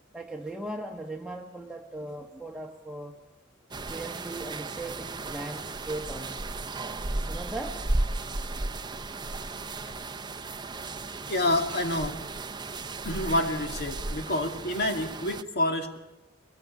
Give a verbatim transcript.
like a river and remarkable that uh, for of uh, fluently and shaping landscape on you know that. Yeah, I know. What did you say? Because imagine with forest